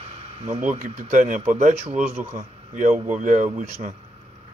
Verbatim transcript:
На блоке питания подачу воздуха я убавляю обычно